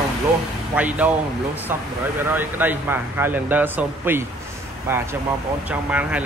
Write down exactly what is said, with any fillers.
luôn quay đâu luôn sắp rồi về rồi cái đây mà Highlander Zone pi và trong mong bốn trong man hay